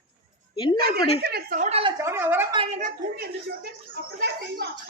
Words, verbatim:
என்ன இப்படி சோடால சோடா உரமாங்க தூங்கி எந்திரிச்சு வந்து அப்படிதான் செய்வோம்.